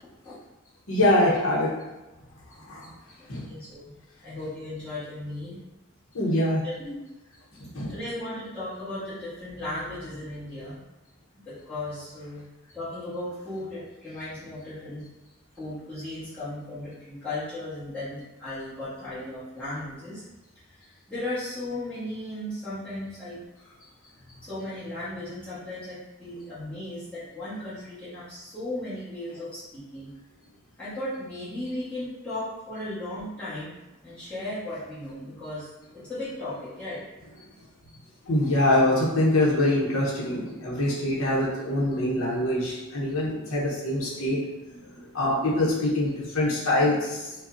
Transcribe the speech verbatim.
Yeah, I have it. Okay, so I hope you enjoyed your meal. Yeah. Today, today I wanted to talk about the different languages in India because uh, talking about food, it reminds me of different food cuisines coming from different cultures, and then I got the idea of languages. There are so many, and sometimes I so many languages, and sometimes I feel amazed that one country can have so many ways of speaking. I thought maybe we can talk for a long time and share what we know because it's a big topic, right? Yeah, I also think it's very interesting. Every state has its own main language, and even inside the same state, uh, people speak in different styles.